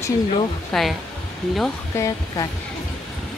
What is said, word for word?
Очень легкая, легкая ткань.